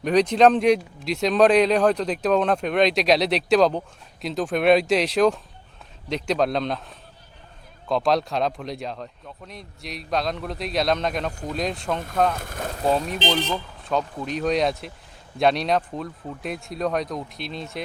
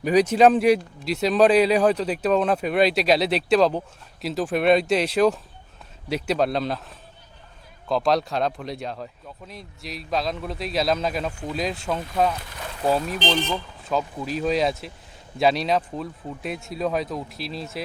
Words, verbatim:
ভেবেছিলাম যে ডিসেম্বরে এলে হয়তো দেখতে পাবো না, ফেব্রুয়ারিতে গেলে দেখতে পাবো, কিন্তু ফেব্রুয়ারিতে এসেও দেখতে পারলাম না। কপাল খারাপ হলে যা হয়। যখনই যেই বাগানগুলোতেই গেলাম না কেন ফুলের সংখ্যা কমই বলবো, সব কুড়ি হয়ে আছে। জানি না ফুল ফুটেছিল হয়তো উঠিয়ে নিয়েছে।